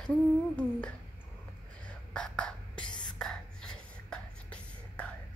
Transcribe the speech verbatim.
음.